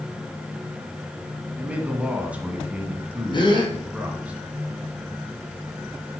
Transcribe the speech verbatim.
He made the laws when it came to food and crops.